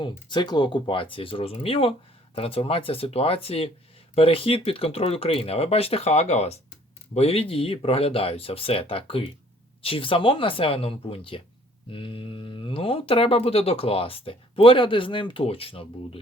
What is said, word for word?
Ну, цикл окупації, зрозуміло. Трансформація ситуації. Перехід під контроль України. А ви бачите Хагавас. Бойові дії проглядаються. Все таки. Чи в самому населеному пункті? Ну, треба буде докласти. Поряди з ним точно будуть.